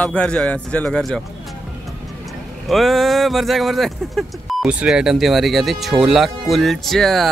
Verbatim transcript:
आप घर जाओ यहाँ से, चलो घर जाओ। ओए मर जाएगा मर जाएगा। दूसरी आइटम थी हमारी, क्या थी, छोला कुलचा।